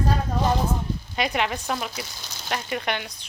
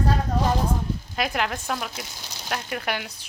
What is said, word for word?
هات العباية السمرا كده، افتحها كده خلينا الناس تشوف.